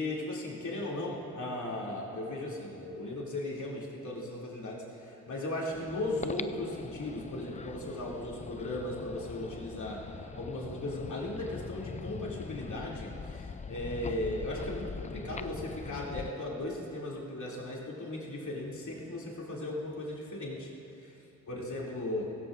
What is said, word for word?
E, tipo assim, querendo ou não, ah, eu vejo assim, o Linux ele realmente tem todas as facilidades, mas eu acho que nos outros sentidos, por exemplo, para você usar alguns outros programas, para você utilizar algumas outras coisas, além da questão de compatibilidade, é, eu acho que é muito complicado você ficar adepto a dois sistemas operacionais totalmente diferentes sempre que você for fazer alguma coisa diferente. Por exemplo,